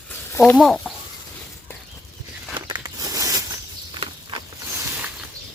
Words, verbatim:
Omo.